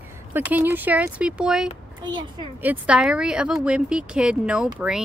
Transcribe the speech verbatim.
But can you share it, sweet boy? Oh, yeah, sure. It's Diary of a Wimpy Kid, No Brain.